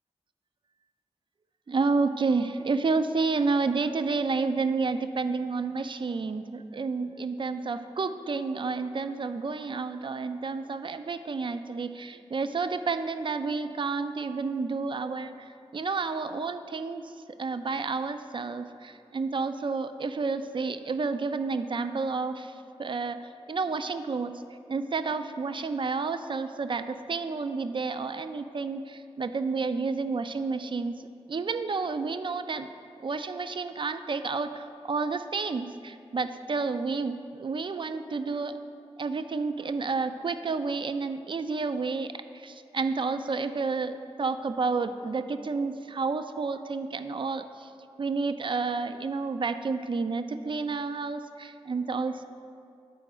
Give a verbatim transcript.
Okay, if you see in our day-to-day life, then we are depending on machines in in terms of cooking or in terms of going out or in terms of everything. Actually, we are so dependent that we can't even do our, you know, our own things uh, by ourselves. And also, if we'll see, if we'll give an example of, uh, you know, washing clothes instead of washing by ourselves, so that the stain won't be there or anything, but then we are using washing machines, even though we know that washing machine can't take out all the stains, but still we we want to do everything in a quicker way, in an easier way. And also, if we talk about the kitchen's household thing and all, we need a, you know, vacuum cleaner to clean our house. And also